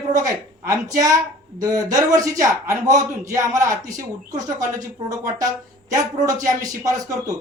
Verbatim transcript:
Product आहेत आमच्या दरवर्षीच्या अनुभवातून जे आम्हाला अतिशय उत्कृष्ट क्वालिटीचे प्रोडक्ट वाटतात त्याच प्रोडक्टची आम्ही शिफारस करतो।